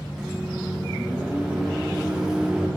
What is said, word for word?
(no speech)